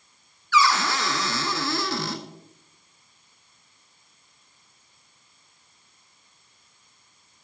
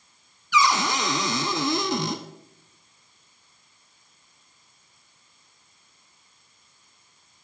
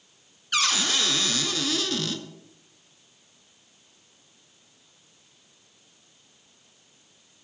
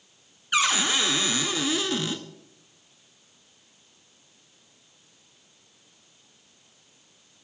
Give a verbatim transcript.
(no speech)